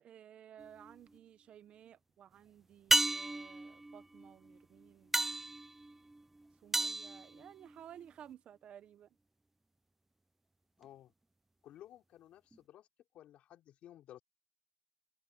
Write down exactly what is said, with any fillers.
آه عندي شيماء وعندي آه فاطمة ونرمين سمية، يعني حوالي خمسة تقريبا. اه كلهم كانوا نفس دراستك ولا حد فيهم دراسة؟